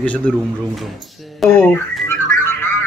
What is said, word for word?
শুধু room room room. ও